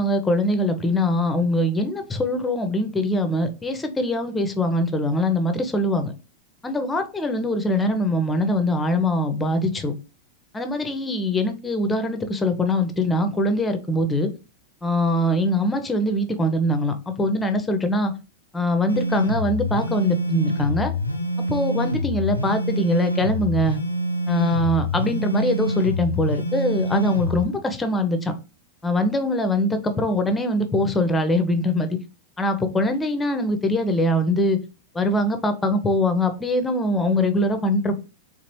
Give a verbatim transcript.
அவங்க குழந்தைகள் அப்படின்னா, அவங்க என்ன சொல்றோம் அப்படின்னு தெரியாம, பேச தெரியாம பேசுவாங்கன்னு சொல்லுவாங்கல்ல, அந்த மாதிரி சொல்லுவாங்க. அந்த வார்த்தைகள் வந்து ஒரு சில நேரம் நம்ம மனத வந்து ஆழமா பாதிச்சுரும். அந்த மாதிரி எனக்கு உதாரணத்துக்கு சொல்லப்போனா வந்துட்டு, நான் குழந்தையா இருக்கும்போது, ஆ எங்க அம்மாச்சி வந்து வீட்டுக்கு வந்திருந்தாங்களாம். அப்போ வந்து நான் என்ன சொல்லிட்டேன்னா, ஆ வந்திருக்காங்க, வந்து பார்க்க வந்துட்டு இருந்திருக்காங்க. அப்போ "வந்துட்டீங்கல்ல, பார்த்துட்டீங்கல்ல, கிளம்புங்க." ஆ அப்படின்ற மாரி ஏதோ சொல்லிட்டேன் போல இருக்கு. அது அவங்களுக்கு ரொம்ப கஷ்டமா இருந்துச்சாம். அ வந்தவங்கள வந்தக்கப்புறம் உடனே வந்து போ சொல்றாளே அப்படின்ற மாரி. ஆனா அப்போ குழந்தைன்னா நமக்கு தெரியாது இல்லையா? வந்து வருவாங்க, பார்ப்பாங்க, போவாங்க. அப்படியே தான் அவங்க ரெகுலரா பண்ற